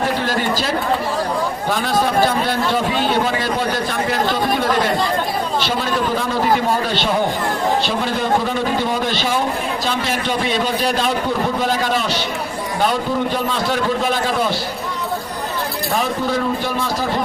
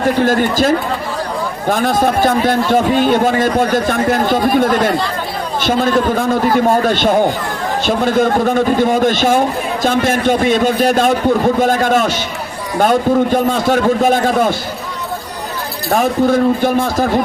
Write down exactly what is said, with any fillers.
তুলে দিচ্ছেন runners up champion trophy এবং এই পর্যায়ে চ্যাম্পিয়ন ট্রফি তুলে দেবেন সম্মানিত প্রধান অতিথি মহোদয় সহ সম্মানিত প্রধান অতিথি মহোদয় সহ চ্যাম্পিয়ন ট্রফি এ পর্যায়ে দাউদপুর ফুটবল একাদশ দাউদপুর উজ্জ্বল মাস্টার ফুটবল একাদশ দাউদপুরের উজ্জ্বল মাস্টার